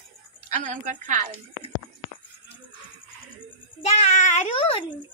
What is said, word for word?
আমি আমি কাট খাই দারুন।